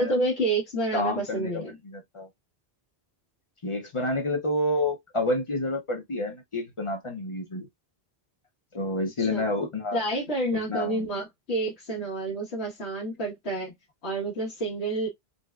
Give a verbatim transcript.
तो तुम्हें केक्स बनाना काम पसंद करने का नहीं है? मन नहीं करता। केक्स बनाने के लिए तो अवन की जरूरत पड़ती है, मैं केक्स बनाता नहीं हूँ यूजुअली, तो इसीलिए अच्छा, मैं उतना ट्राई करना उतना कभी मग केक्स एंड ऑल, वो सब आसान पड़ता है। और मतलब सिंगल